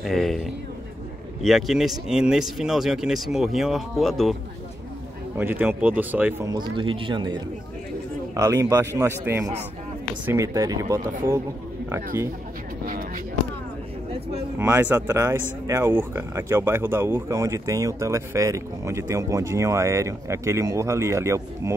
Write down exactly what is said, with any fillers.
É, e aqui nesse, nesse finalzinho, aqui nesse morrinho, é o Arpoador, onde tem um pôr do sol aí famoso do Rio de Janeiro. Ali embaixo nós temos o cemitério de Botafogo, aqui. Mais atrás é a Urca, aqui é o bairro da Urca, onde tem o teleférico, onde tem o bondinho aéreo, é aquele morro ali, ali é o morro